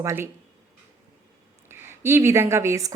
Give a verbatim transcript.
ఈ విధంగా వేసుకోవాలి.